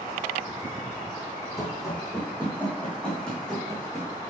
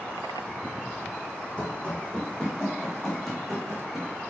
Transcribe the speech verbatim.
(no speech)